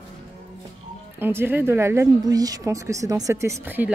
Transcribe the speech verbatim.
On dirait de la laine bouillie, je pense que c'est dans cet esprit-là.